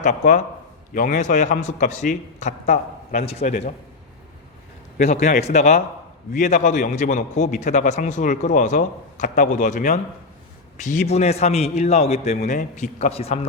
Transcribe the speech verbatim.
값과 영에서의 함수값이 같다라는 식 써야 되죠. 그래서 그냥 x에다가 위에다가도 영 집어넣고 밑에다가 상수를 끌어와서 같다고 놓아주면 b분의 삼이 일 나오기 때문에 b값이 삼